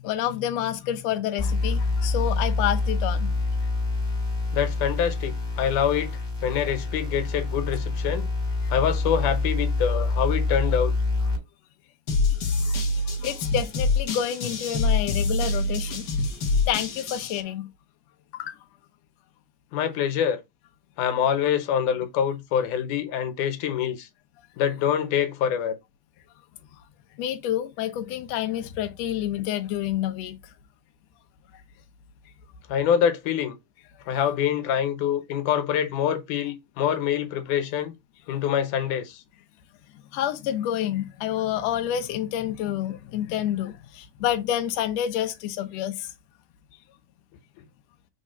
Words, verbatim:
One of them asked for the recipe, so I passed it on. That's fantastic. I love it when a recipe gets a good reception. I was so happy with uh, how it turned out. It's definitely going into my regular rotation. Thank you for sharing. My pleasure. I am always on the lookout for healthy and tasty meals that don't take forever. Me too. My cooking time is pretty limited during the week. I know that feeling. I have been trying to incorporate more peel, more meal preparation into my Sundays. How's that going? I will always intend to intend to, but then Sunday just disappears.